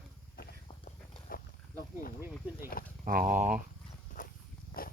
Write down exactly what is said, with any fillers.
เราหูวิ่งมันขึ้นเองอ๋อ